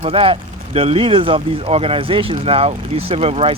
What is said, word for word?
For that, the leaders of these organizations now, these civil rights